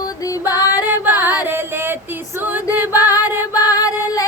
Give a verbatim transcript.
सूद बार बार लेती सूद बार बार